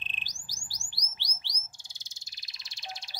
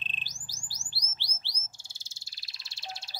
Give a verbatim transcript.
(no speech)